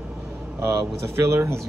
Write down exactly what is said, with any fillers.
uh, with a filler, as